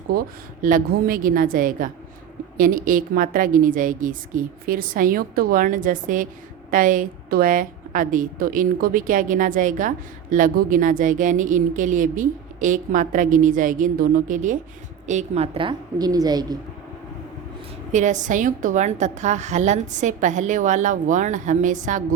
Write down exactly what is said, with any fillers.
को लघु में गिना जाएगा, यानी एक मात्रा गिनी जाएगी इसकी। फिर संयुक्त वर्ण जैसे तय, त्वय आदि, तो इनको भी क्या गिना जाएगा, लघु गिना जाएगा, यानी इनके लिए भी एक मात्रा गिनी जाएगी, इन दोनों के लिए एक मात्रा गिनी जाएगी। फिर संयुक्त वर्ण तथा हलंत से पहले वाला वर्ण हमेशा